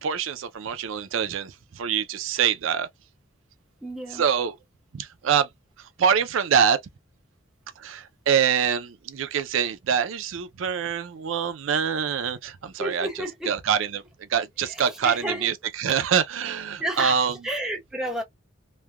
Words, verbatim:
portions of emotional intelligence for you to say that. Yeah. So, uh, parting from that, and you can say that you're superwoman. I'm sorry, I just got caught in the got just got caught in the music. um, but I love